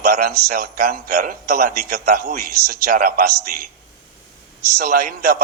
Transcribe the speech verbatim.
penyebaran sel kanker telah diketahui secara pasti. Selain dapat